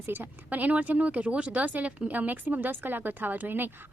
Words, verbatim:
છે. પણ એનો અર્થ એમ ન હોય કે રોજ દસ એટલે મેક્સિમમ દસ કલાક જ થવા જોઈએ, નહીં.